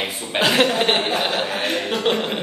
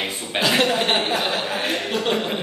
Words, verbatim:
super